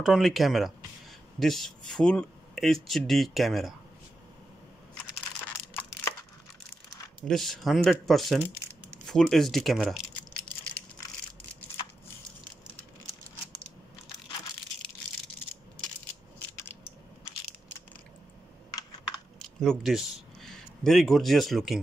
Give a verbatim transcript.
not only camera, this full H D camera, this one hundred percent full H D camera. Look, this very gorgeous looking.